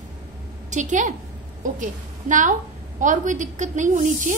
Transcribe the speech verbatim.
ठीक है, okay. Now और कोई दिक्कत नहीं होनी चाहिए।